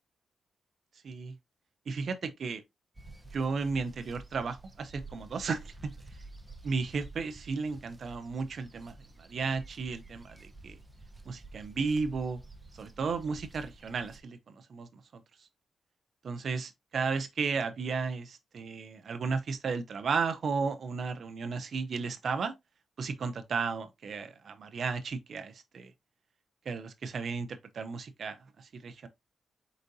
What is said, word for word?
Sí. Y fíjate que yo en mi anterior trabajo, hace como dos años, mi jefe sí le encantaba mucho el tema del mariachi, el tema de que música en vivo, sobre todo música regional, así le conocemos nosotros. Entonces, cada vez que había este, alguna fiesta del trabajo o una reunión así y él estaba, pues sí contrataba que a mariachi, que a este, que a los que sabían interpretar música así regional.